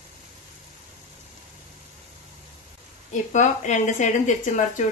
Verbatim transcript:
ഇപ്പൊ രണ്ട് സൈഡും തിരിച്ചു മറിച്ചു